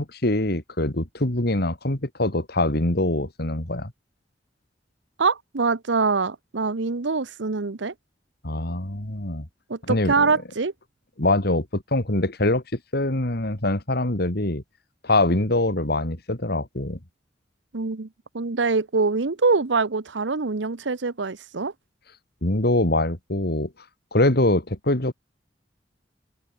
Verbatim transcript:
혹시 그 노트북이나 컴퓨터도 다 윈도우 쓰는 거야? 어? 맞아. 나 윈도우 쓰는데? 아, 아니, 어떻게 알았지? 맞아. 보통 근데 갤럭시 쓰는 사람들이 다 윈도우를 많이 쓰더라고. 음, 근데 이거 윈도우 말고 다른 운영체제가 있어? 윈도우 말고, 그래도 대표적